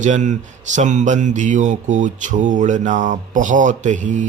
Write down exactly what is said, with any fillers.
जन संबंधियों को छोड़ना बहुत ही